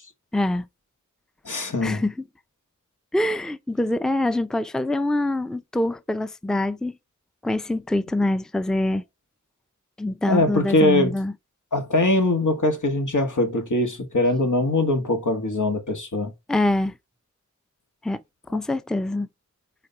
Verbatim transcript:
É. Hum. Inclusive, é, a gente pode fazer uma, um tour pela cidade com esse intuito, né? De fazer É, pintando, porque desenhando. até em locais que a gente já foi, porque isso, querendo ou não, muda um pouco a visão da pessoa. É, é, com certeza.